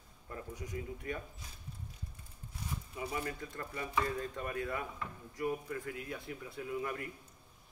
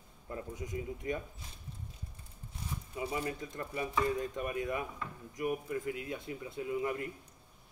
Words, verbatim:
para proceso industrial. Normalmente el trasplante de esta variedad yo preferiría siempre hacerlo en abril,